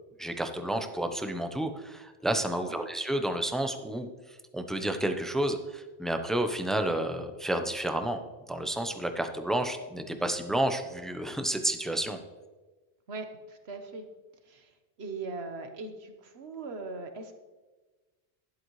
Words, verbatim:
J'ai carte blanche pour absolument tout. Là, ça m'a ouvert les yeux dans le sens où on peut dire quelque chose, mais après au final, heu, faire différemment. Dans le sens où la carte blanche n'était pas si blanche vu, heu, cette situation. Ouais, tout à fait et heu et du coup, heu, est-ce